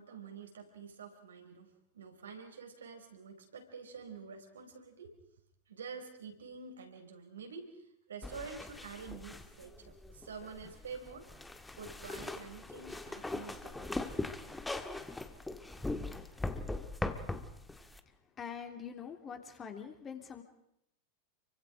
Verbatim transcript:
The money is the peace of mind, you know. No financial stress, no expectation, no responsibility. Just eating and enjoying. Maybe restaurants are in need, right? Someone else pay more. And you know what's funny? When some